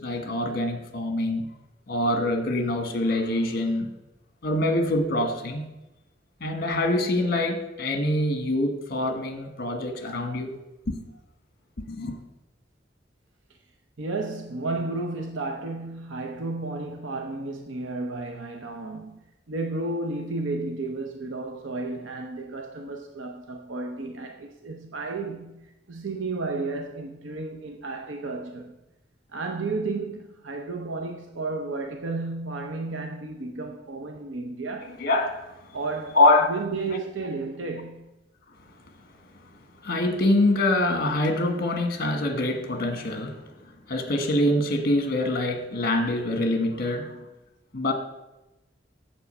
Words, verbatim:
like organic farming or greenhouse civilization or maybe food processing. And have you seen like any youth farming projects around you? Yes, one group started hydroponic farming is nearby my town. They grow leafy vegetables without soil and the customers love the quality and it's inspiring to see new ideas entering in agriculture. And do you think hydroponics or vertical farming can be become common in India India or will or they stay limited? I think uh, hydroponics has a great potential, especially in cities where like land is very limited. But